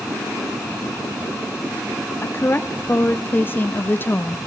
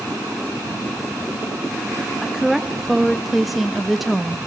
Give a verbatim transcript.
A correct forward placing of the tone